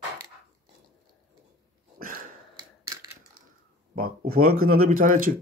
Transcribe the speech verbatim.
Bak Ufak'ın kınında bir tane çıktı.